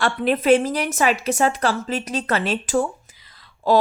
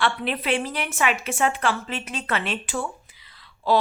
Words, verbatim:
अपने feminine side के साथ कम्प्लीटली कनेक्ट हो